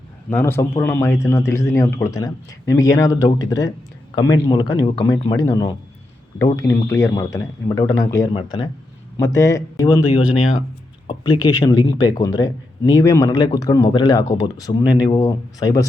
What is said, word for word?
ನಾನು ಸಂಪೂರ್ಣ ಮಾಹಿತಿಯನ್ನು ತಿಳಿಸಿದ್ದೀನಿ ಅಂದ್ಕೊಳ್ತೇನೆ. ನಿಮಗೇನಾದರೂ ಡೌಟ್ ಇದ್ದರೆ ಕಮೆಂಟ್ ಮೂಲಕ ನೀವು ಕಮೆಂಟ್ ಮಾಡಿ, ನಾನು ಡೌಟ್ಗೆ ನಿಮ್ಗೆ ಕ್ಲಿಯರ್ ಮಾಡ್ತೇನೆ, ನಿಮ್ಮ ಡೌಟನ್ನು ನಾನು ಕ್ಲಿಯರ್ ಮಾಡ್ತೇನೆ. ಮತ್ತು ಈ ಒಂದು ಯೋಜನೆಯ ಅಪ್ಲಿಕೇಶನ್ ಲಿಂಕ್ ಬೇಕು ಅಂದರೆ ನೀವೇ ಮನೆಯಲ್ಲೇ ಕೂತ್ಕೊಂಡು ಮೊಬೈಲಲ್ಲೇ ಹಾಕೋಬೋದು. ಸುಮ್ಮನೆ ನೀವು ಸೈಬರ್